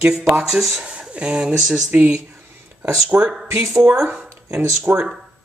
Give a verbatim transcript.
gift boxes. And this is the uh, Squirt P four and the Squirt